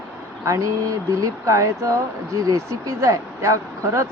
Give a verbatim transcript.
आणि दिलीप काळेचं जी रेसिपीज आहे त्या खरंच